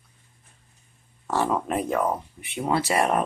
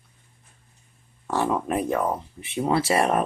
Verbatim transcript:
I don't know, y'all. If she wants out, I'll